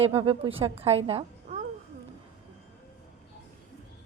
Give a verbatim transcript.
এভাবে পুঁই শাক খাই না।